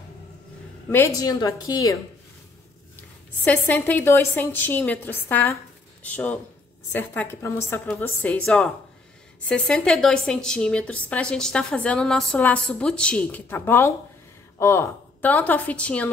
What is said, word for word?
medindo aqui sessenta e dois centímetros, tá? Deixa eu acertar aqui pra mostrar pra vocês, ó. sessenta e dois centímetros pra gente tá fazendo o nosso laço boutique, tá bom? Ó, tanto a fitinha no